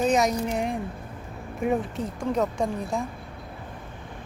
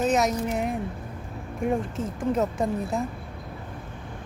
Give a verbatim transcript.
저희 아이는 별로 그렇게 이쁜 게 없답니다.